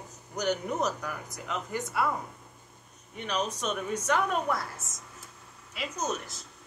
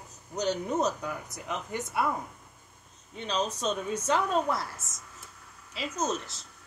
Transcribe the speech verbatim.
with a new authority of his own. You know, so the result are wise and foolish.